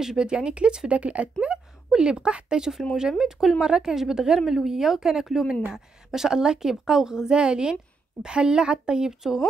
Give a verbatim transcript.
جبد يعني كليت في داك الاتنى واللي بقى حطيته في المجمد. كل مره كنجبد غير ملويه وكناكلو منها ما شاء الله كيبقاو غزالين بحال لا عاد طيبتوهم